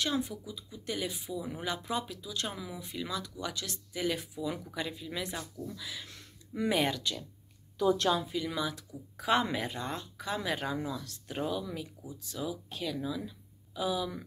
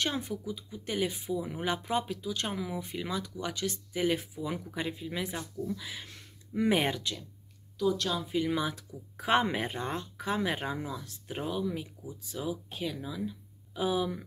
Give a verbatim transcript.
ce am făcut cu telefonul, aproape tot ce am filmat cu acest telefon cu care filmez acum, merge. Tot ce am filmat cu camera, camera noastră micuță, Canon,